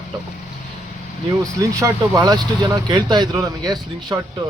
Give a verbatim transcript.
ನೀವು sling shot ಬಹಳಷ್ಟು ಜನ ಕೇಳ್ತಾ ಇದ್ರು ನಮಗೆ ಸ್ಲಿಂಗ್ ಶಾಟ್